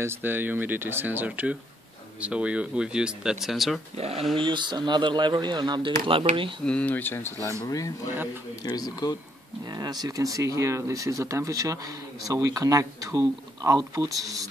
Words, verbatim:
As the humidity sensor too, so we, we've used that sensor. Yeah, and we used another library, an updated library. Mm, we changed the library. Yep. Here's the code. Yeah, as you can see here, this is the temperature. So we connect two outputs.